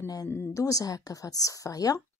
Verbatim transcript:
ندوزها هكا في هاد الصفايه